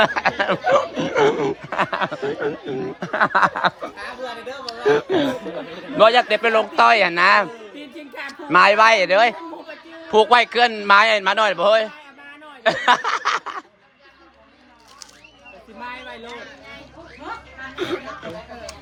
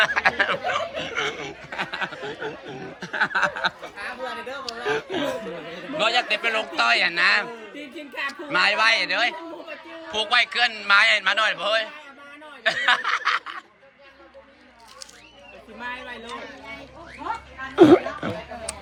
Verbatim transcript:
บ่อยากเตะไปลงต้อยอ่ะนะไม้ไว้เด้อผูกไว้เกินไม้มาหน่อยบ่เฮ้ยไม้ไว้ลูก